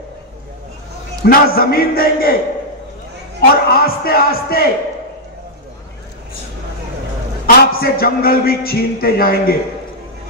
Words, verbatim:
ना जमीन देंगे और आस्ते आस्ते आपसे जंगल भी छीनते जाएंगे।